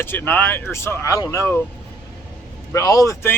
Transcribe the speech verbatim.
at night or something. I don't know. But all the things